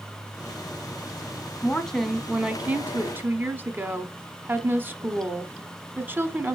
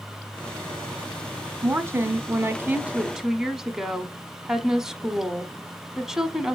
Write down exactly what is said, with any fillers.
Morton, when I came to it two years ago, had no school. The children of